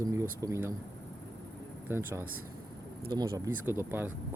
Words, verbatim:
Miło wspominam ten czas. Do morza blisko, do parku.